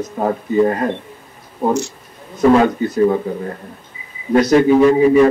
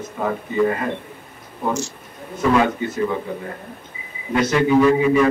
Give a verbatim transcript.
Start किया है और समाज की सेवा कर रहे हैं। जैसे कि यंग इंडिया